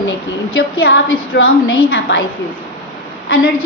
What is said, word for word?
की, जबकि आप स्ट्रांग नहीं हैं पाइसेस। एनर्जी